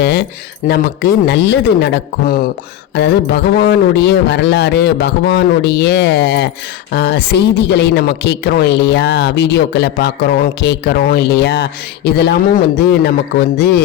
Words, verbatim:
நமக்கு நல்லது நடக்கும். அதாவது பகவானுடைய வரலாறு, பகவானுடைய செய்திகளை நம்ம கேட்குறோம் இல்லையா, வீடியோக்களை பார்க்குறோம் கேட்குறோம் இல்லையா, இதெல்லாமும் வந்து நமக்கு வந்து